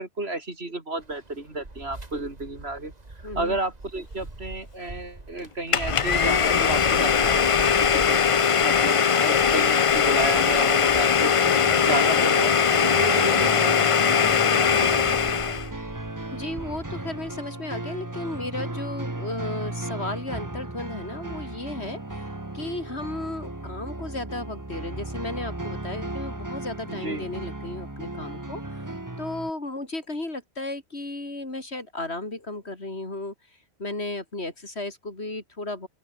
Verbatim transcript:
बिल्कुल ऐसी चीज़ें बहुत बेहतरीन रहती हैं आपको ज़िंदगी में आगे। हुँ, हुँ। अगर आपको देखिए अपने अ, कहीं ऐसे जी, वो तो ख़ैर मेरे समझ में आ गया, लेकिन मेरा जो अ, सवाल या अंतर्द्वंद है ना, वो ये है कि हम काम को ज़्यादा वक़्त दे रहे हैं। जैसे मैंने आपको बताया कि मैं बहुत ज़्यादा टाइम जी, देने लग गई हूँ अपने काम को, तो मुझे कहीं लगता है कि मैं शायद आराम भी कम कर रही हूँ। मैंने अपनी एक्सरसाइज़ को भी थोड़ा बहुत